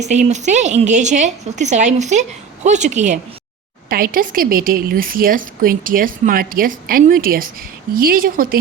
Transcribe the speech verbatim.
से ही मुझसे इंगेज है, उसकी सगाई मुझसे हो चुकी है। टाइटस के बेटे लुसियस, क्विंटियस, मार्टियस एंड म्यूटियस ये जो होते हैं